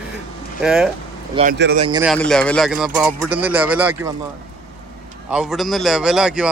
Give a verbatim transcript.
ഏഹ് കാണിച്ചു തരാം എങ്ങനെയാണ് ലെവലാക്കുന്നത്. അപ്പോൾ അവിടുന്ന് ലെവലാക്കി വന്നതാണ്, അവിടുന്ന് ലെവലാക്കി